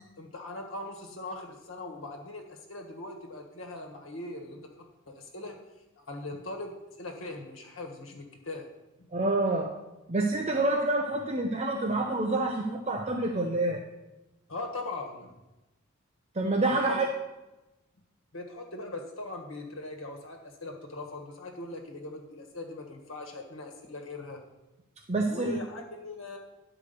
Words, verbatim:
امتحانات اه نص السنه اخر السنه، وبعدين الاسئله دلوقتي بقت لها معايير، اللي انت تحط الاسئله على الطالب اسئله فهم مش حفظ مش من الكتاب. اه بس انت دلوقتي بقى بتحط الامتحان وتبعته للوزاره عشان تحطه على التابلت ولا ايه؟ اه طبعا. طب ما ده حاجه حلوه. بتحط بقى بس طبعا بيتراجع، وساعات اسئله بتترفض، وساعات يقول لك الاجابات الاسئله دي ما تنفعش، هات لنا اسئله غيرها. بس